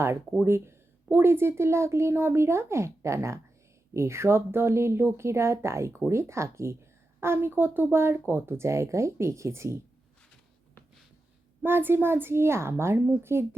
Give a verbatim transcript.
আর করে পড়ে যেতে লাগলেন অবিরাম একটানা। এসব দলের লোকেরা তাই করে থাকে, আমি কতবার কত জায়গায় দেখেছি। মাঝে মাঝে আমার মুখের